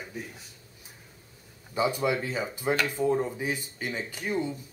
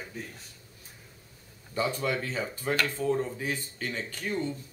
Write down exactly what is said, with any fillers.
like this. That's why we have twenty-four of these in a cube.